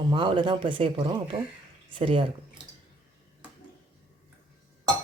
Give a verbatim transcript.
மாவில் தான் பிசைய போகிறோம், அப்போ சரியாக இருக்கும்.